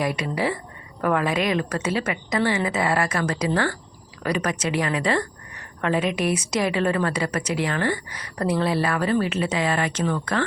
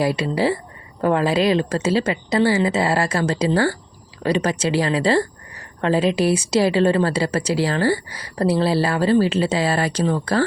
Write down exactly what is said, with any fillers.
ആയിട്ടുണ്ട്. അപ്പോൾ വളരെ എളുപ്പത്തിൽ പെട്ടെന്ന് തന്നെ തയ്യാറാക്കാൻ പറ്റുന്ന ഒരു പച്ചടിയാണിത്. വളരെ ടേസ്റ്റി ആയിട്ടുള്ളൊരു മധുരപ്പച്ചടിയാണ്. അപ്പോൾ നിങ്ങളെല്ലാവരും വീട്ടിൽ തയ്യാറാക്കി നോക്കുക.